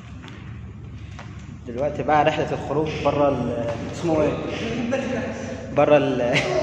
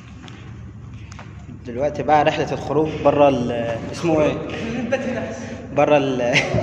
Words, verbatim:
دلوقتي بقى رحلة الخروج بره ال اسمه ايه؟ بره ال